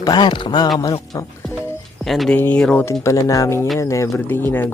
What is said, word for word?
par, mga kamanok, no? Yan, daily routine pala namin yan. Everyday ginagawa.